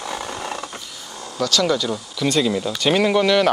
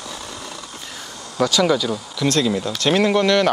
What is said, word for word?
마찬가지로 금색입니다. 재밌는 거는